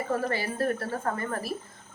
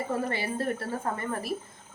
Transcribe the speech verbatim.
ഒന്ന് വെന്ത് കിട്ടുന്ന സമയം മതി.